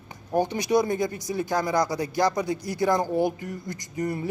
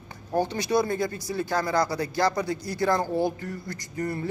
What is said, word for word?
oltmish to'rt megapiksellik kamera haqida gapirdik. Ekrani olti nuqta uch dyuymli.